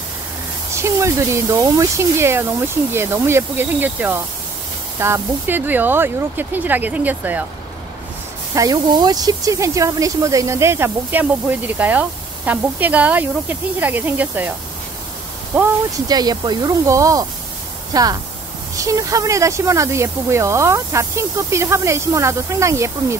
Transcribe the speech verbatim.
식물들이 너무 신기해요. 너무 신기해. 너무 예쁘게 생겼죠. 자, 목대도요 이렇게 튼실하게 생겼어요. 자, 요거 십칠 센티미터 화분에 심어져 있는데, 자, 목대 한번 보여드릴까요? 자, 목대가 이렇게 튼실하게 생겼어요. 와, 진짜 예뻐요. 요런거, 자, 흰 화분에다 심어놔도 예쁘고요. 자, 핑크빛 화분에 심어놔도 상당히 예쁩니다.